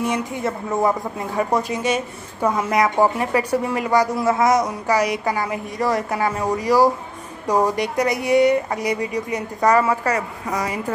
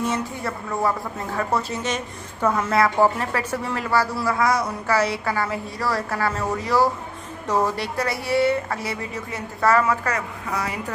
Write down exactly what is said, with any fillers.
थी। जब हम लोग वापस अपने घर पहुंचेंगे तो हम मैं आपको अपने पेट से भी मिलवा दूंगा। हाँ, उनका एक का नाम है हीरो, एक का नाम है ओरियो। तो देखते रहिए, अगले वीडियो के लिए इंतज़ार मत करें इंतज़ार